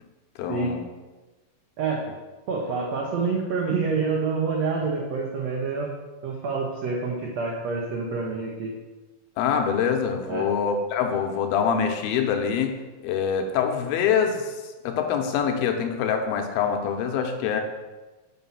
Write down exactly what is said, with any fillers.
Então, sim. É, pô, pa- passa o link pra mim aí, eu dou uma olhada depois também, daí eu, eu falo pra você como que tá aparecendo pra mim aqui. ah, beleza. É, Vou, é, vou, vou dar uma mexida ali. É, talvez, eu tô pensando aqui, eu tenho que olhar com mais calma. Talvez eu acho que é.